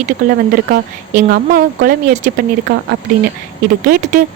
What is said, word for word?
வீட்டுக்குள்ளே வந்திருக்கா, எங்கள் அம்மாவை கொலை முயற்சி பண்ணியிருக்கா அப்படின்னு. இதை கேட்டுட்டு